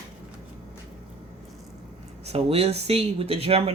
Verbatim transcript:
So we'll see with the German